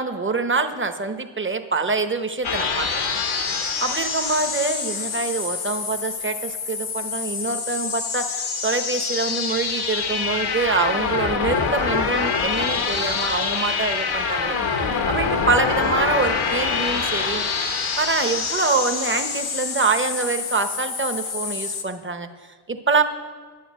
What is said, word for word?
வந்து ஒரு நாள் நான் சந்திப்பிலே பல இது விஷயத்த நான் பார்த்தேன். அப்படி இருக்கும்போது, என்னடா இது ஒருத்தவங்க பார்த்தா ஸ்டேட்டஸ்க்கு இது பண்றாங்க. இன்னொருத்தவங்க பார்த்தா தொலைபேசியில வந்து முழுகிட்டு இருக்கும்பொழுது, அவங்களோட நிறுத்தம் என்னன்னு என்னன்னே தெரியாம அவங்க மாட்டம் இது பண்றாங்க. அப்படின்ட்டு பலவிதமான ஒரு கேள்வியும் சரி, ஆனா எவ்வளோ வந்து ஆன்டிஸ்லேருந்து ஆயாங்க வரைக்கும் அசால்ட்டா வந்து ஃபோன யூஸ் பண்றாங்க. இப்பலாம்